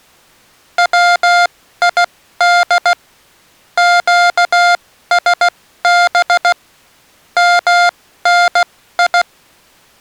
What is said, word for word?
(no speech)